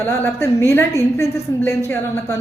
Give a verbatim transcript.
లేకపోతే మీలాంటి influencers blame చేయాలన్న